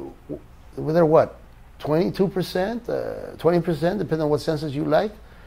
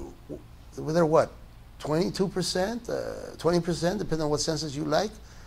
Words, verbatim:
they're what, twenty-two percent, uh, twenty percent, depending on what census you like.